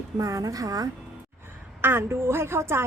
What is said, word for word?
มานะคะอ่านดูให้เข้าใจ